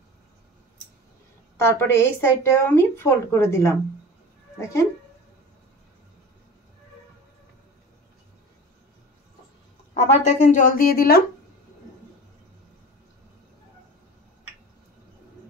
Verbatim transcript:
তারপরে এই সাইডটাও আমি ফোল্ড করে দিলাম দেখেন আবার দেখেন জল দিয়ে দিলাম